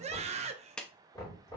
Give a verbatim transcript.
(no speech)